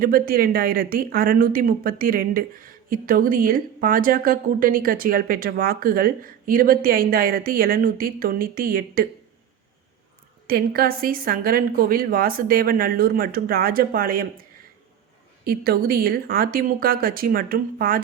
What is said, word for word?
இருபத்தி ரெண்டாயிரத்தி அறுநூற்றி முப்பத்தி ரெண்டு. இத்தொகுதியில் பாஜக கூட்டணி கட்சிகள் பெற்ற வாக்குகள் இருபத்தி ஐந்தாயிரத்தி எழுநூற்றி தொண்ணூற்றி எட்டு. தென்காசி சங்கரன்கோவில், வாசுதேவநல்லூர் மற்றும் ராஜபாளையம். இத்தொகுதியில் அதிமுக கட்சி மற்றும் பாஜக